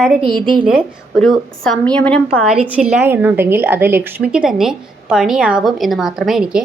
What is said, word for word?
രീതിയിൽ ഒരു സംയമനം പാലിച്ചില്ല എന്നുണ്ടെങ്കിൽ അത് ലക്ഷ്മിക്ക് തന്നെ പണിയാവും എന്ന് മാത്രമേ എനിക്ക്